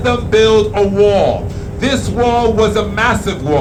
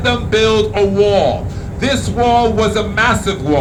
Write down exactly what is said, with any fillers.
them build a wall. This wall was a massive wall.